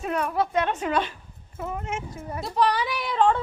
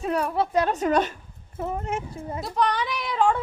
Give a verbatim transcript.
मैं तेरा सुना तू पाने रोड